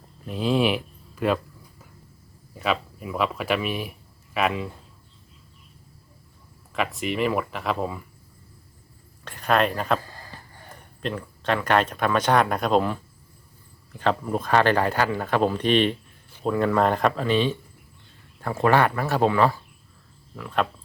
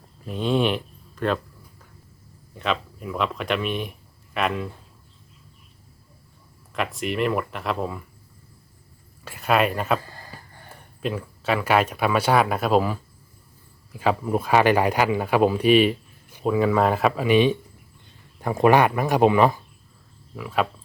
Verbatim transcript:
นี่เพื่อนะครับเห็นไหมครับเขาจะมีการกัดสีไม่หมดนะครับผมคล้ายๆนะครับเป็นการกายจากธรรมชาตินะครับผมนี่ครับลูกค้าหลายๆท่านนะครับผมที่โอนเงินมานะครับอันนี้ทางโคราชมั้งครับผมเนาะครับ